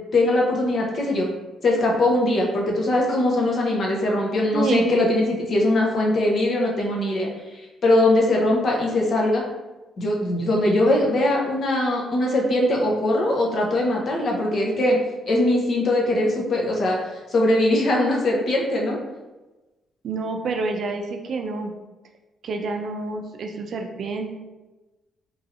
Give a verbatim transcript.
tenga la oportunidad, qué sé yo, se escapó un día, porque tú sabes cómo son los animales, se rompió, no sé en qué Sí, lo tiene, si, si es una fuente de vidrio, no tengo ni idea, pero donde se rompa y se salga, yo, donde yo ve- vea una, una serpiente o corro o trato de matarla, porque es que es mi instinto de querer super, o sea, sobrevivir a una serpiente, ¿no? no, pero ella dice que no, que ella no es su serpiente.